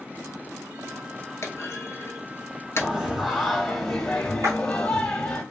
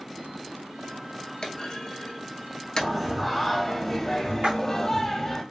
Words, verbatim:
(no speech)